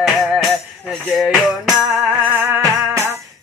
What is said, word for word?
যেও না